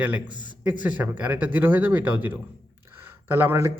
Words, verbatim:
Del x এক্সের সাপেক্ষে, আর এটা জিরো হয়ে যাবে, এটাও জিরো। তাহলে আমরা লিখতে